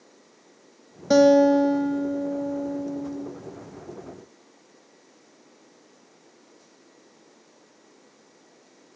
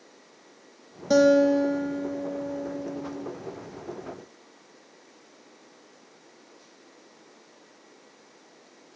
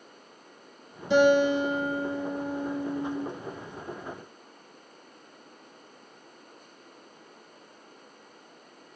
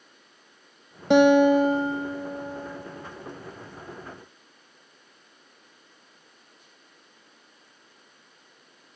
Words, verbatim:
(no speech)